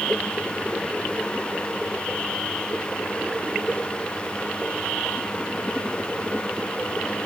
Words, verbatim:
(no speech)